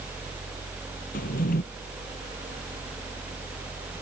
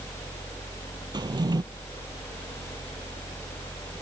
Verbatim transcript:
(no speech)